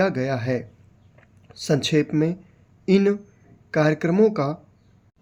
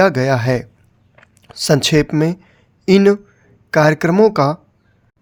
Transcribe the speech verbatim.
गया है। संक्षेप में इन कार्यक्रमों का